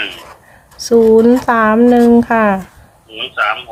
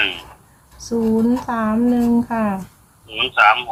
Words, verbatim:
ศูนย์สามหนึ่งค่ะศูนย์สาม